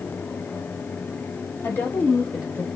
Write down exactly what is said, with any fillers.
A double move into the